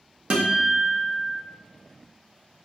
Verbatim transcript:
(no speech)